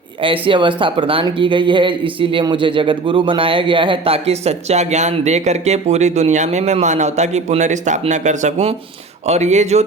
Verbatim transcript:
ऐसी अवस्था प्रदान की गई है, इसीलिए मुझे जगत गुरु बनाया गया है, ताकि सच्चा ज्ञान दे करके पूरी दुनिया में मैं मानवता की पुनर्स्थापना कर सकूं। और ये जो